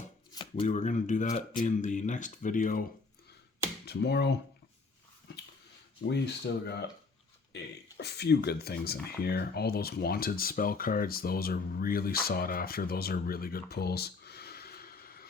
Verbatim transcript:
we were going to do that in the next video tomorrow. We still got a few good things in here. All those wanted spell cards, those are really sought after. Those are really good pulls.